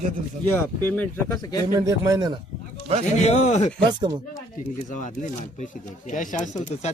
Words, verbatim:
या पेमेंटचं कसं पेमेंट एक महिन्याला बस का मग इंग्लिशचा वाद नाही, मला पैसे द्यायचे कॅश असेल तर